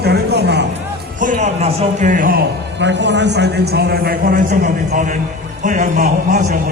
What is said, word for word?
甲你讲啦，会案若上架吼，来看咱西田超人，来看咱中国面头人，会案马马上。